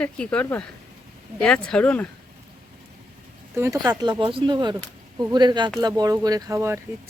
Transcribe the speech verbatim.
কি করবা এ ছাড়ো না, তুমি তো কাতলা পছন্দ করো, পুকুরের কাতলা বড় করে খাওয়ার ইচ্ছা।